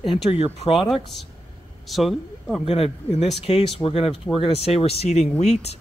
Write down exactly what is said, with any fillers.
enter your products. So I'm gonna, in this case, we're gonna we're gonna say we're seeding wheat.